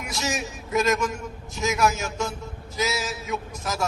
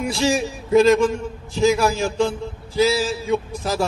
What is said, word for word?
당시 괴뢰군 최강이었던 제육 사단